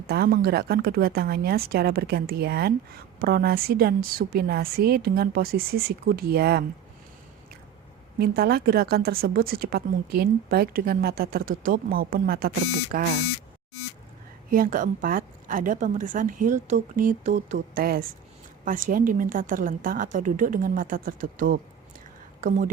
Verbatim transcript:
Kita menggerakkan kedua tangannya secara bergantian, pronasi dan supinasi dengan posisi siku diam. Mintalah gerakan tersebut secepat mungkin, baik dengan mata tertutup maupun mata terbuka. Yang keempat, ada pemeriksaan heel to knee to toe test. Pasien diminta terlentang atau duduk dengan mata tertutup. Kemudian